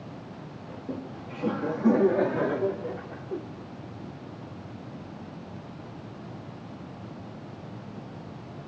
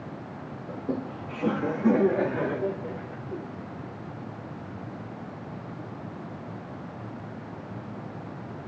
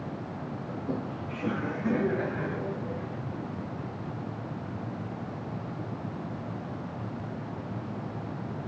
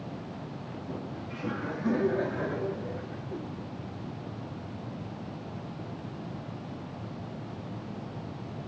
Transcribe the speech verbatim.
(no speech)